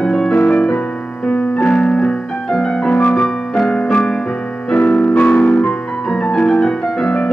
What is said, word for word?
(no speech)